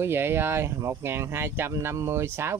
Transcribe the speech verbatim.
Quý vị ơi, một nghìn hai trăm năm mươi sáu